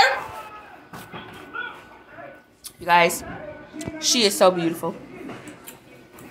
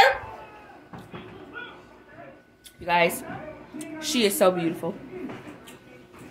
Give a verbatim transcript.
You guys, she is so beautiful.